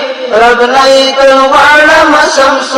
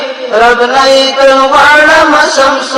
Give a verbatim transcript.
رب رأيت العالم شمس